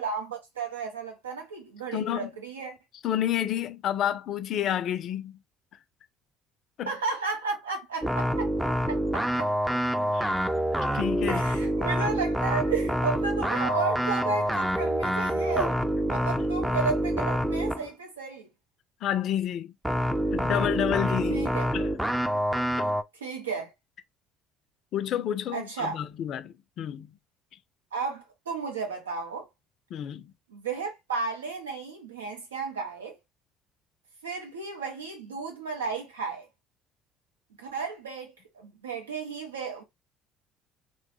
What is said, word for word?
Alarm बजता है तो ऐसा लगता है ना कि घड़ी धड़क रही है। सुनिए जी, अब आप पूछिए आगे जी। ठीक है, मुझे लगता है अब तो तुम गलत पे गलत में, सही पे सही। हाँ जी जी, डबल डबल जी। ठीक है, पूछो पूछो। अच्छा, अब आपकी बारी। हम्म अब तुम मुझे बताओ, वह पाले नहीं भैंस या गाय, फिर भी वही दूध मलाई खाए, घर बैठ बैठे ही वे